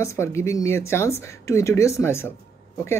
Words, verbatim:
for giving me a chance to introduce myself. Okay.